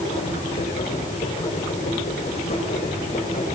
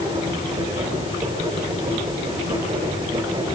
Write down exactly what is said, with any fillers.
(no speech)